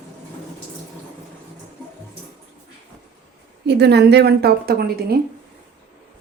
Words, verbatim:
ಇದು ನಂದೇ ಒಂದು ಟಾಪ್ ತೊಗೊಂಡಿದ್ದೀನಿ.